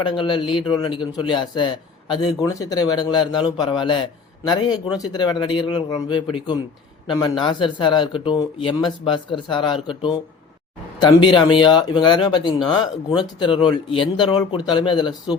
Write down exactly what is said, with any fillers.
படங்களில் lead role நடிக்கணும்னு சொல்லி ஆசை. அது குணச்சித்திர வேடங்களாக இருந்தாலும் பரவாயில்ல. நிறைய குணச்சித்திர வேட நடிகர்கள் எனக்கு ரொம்பவே பிடிக்கும். நம்ம நாசர் சாராக இருக்கட்டும், எம்எஸ் பாஸ்கர் சாராக இருக்கட்டும், தம்பி ராமையா, இவங்க எல்லாருமே பார்த்தீங்கன்னா குணச்சித்திர ரோல் எந்த ரோல் கொடுத்தாலுமே அதில் சூப்பர்